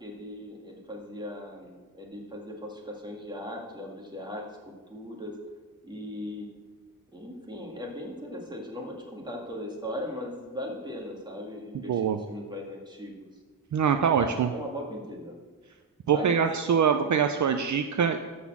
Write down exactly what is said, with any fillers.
Ele, ele, fazia, ele fazia falsificações de arte, de obras de arte, esculturas, e, enfim, é bem interessante. Eu não vou te contar toda a história, mas vale a pena, sabe? Investir nos filmes mais antigos. Ah, tá ótimo. É uma boa pedida. Vou pegar, sua, vou pegar a sua dica